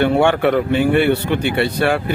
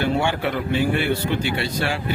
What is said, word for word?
Warkarok ninge uskuti kaisa